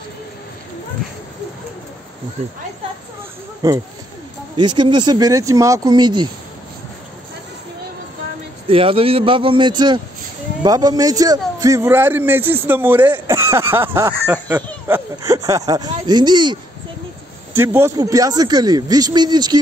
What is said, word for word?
Искам да съберете малко миди. Я да видя баба Меца. Баба Меца, февруари месец на море. Инди, ти бос по пясъка ли? Виж мидички.